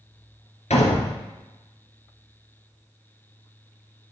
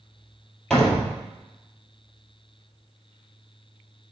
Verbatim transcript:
(no speech)